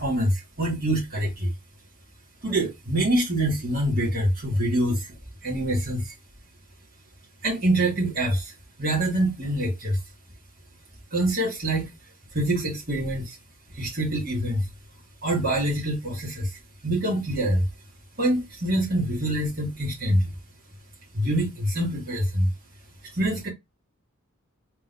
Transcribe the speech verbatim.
performance when used correctly. Today, many students learn better through videos, animations, and interactive apps rather than plain lectures. Concepts like physics experiments, historical events, or biological processes become clearer when students can visualize them instantly. During exam preparation, students can